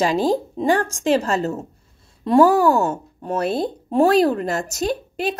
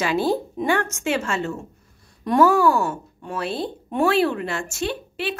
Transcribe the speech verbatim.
টানি নাচতে ভালো। ম ময়ে ময়ূর নাচে পেখম